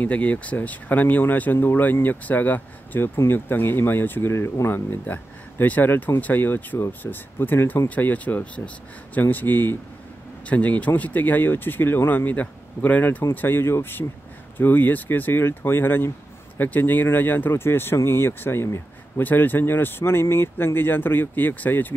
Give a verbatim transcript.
닭의 역사, 하나님이 원하시는 놀라운 역사가 저 북녘 땅에 임하여 주기를 원합니다. 러시아를 통치하여 주옵소서. 푸틴을 통치하여 주옵소서. 정식이 전쟁이 종식되게 하여 주시기를 원합니다. 우크라이나를 통치하여 주옵시며 주 예수께서를 통해 하나님 핵전쟁이 일어나지 않도록 주의 성령이 역사하며 무차별 전쟁으로 수많은 인명이 희생되지 않도록 역사하여 주기를